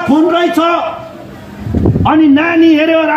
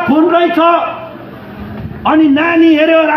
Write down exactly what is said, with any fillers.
खुन रहेछ अनि नानी हेर्यो